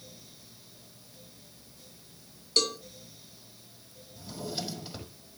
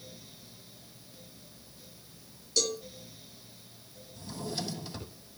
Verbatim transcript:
(no speech)